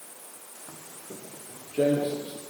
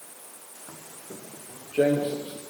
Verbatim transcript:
James